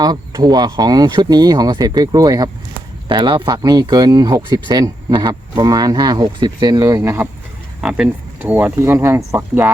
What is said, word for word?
ถั่วของชุดนี้ของเกษตรกล้วยๆครับแต่ละฝักนี่เกินหกสิบเซนนะครับประมาณห้าหกสิบเซนเลยนะครับอ่าเป็นถั่วที่ค่อนข้างฝักยาว